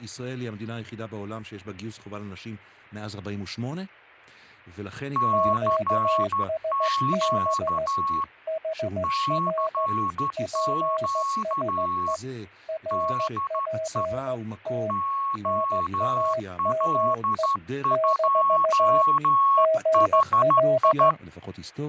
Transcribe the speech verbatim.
ישראל היא המדינה היחידה בעולם שיש בה גיוס חובה לנשים מאז ארבעים ושמונה, ולכן היא גם המדינה היחידה שיש בה שליש מהצבא הסדיר שהוא נשים. אלה עובדות יסוד. תוסיפו לזה את העובדה שהצבא הוא מקום עם היררכיה מאוד מאוד מסודרת, מוקשה לפעמים, פטריארכלית באופייה, לפחות היסטורית.